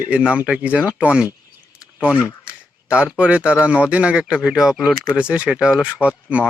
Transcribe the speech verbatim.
এর নামটা কি যেন, টনি টনি তারপরে তারা নদিন আগে একটা ভিডিও আপলোড করেছে, সেটা হলো সৎ মা